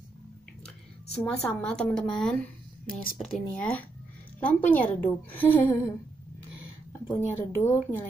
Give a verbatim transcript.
Semua sama teman-teman. Nih seperti ini ya. Lampunya redup. Lampunya redup, nyalain